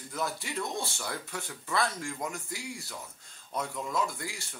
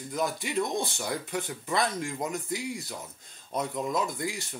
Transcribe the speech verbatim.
I did also put a brand new one of these on. I got a lot of these from